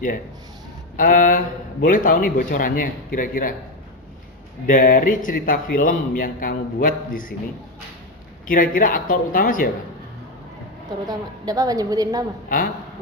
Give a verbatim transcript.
Ya, yeah. uh, boleh tahu nih bocorannya kira-kira dari cerita film yang kamu buat di sini, kira-kira aktor utama siapa? Aktor utama, dapat apa nyebutin nama? Ah?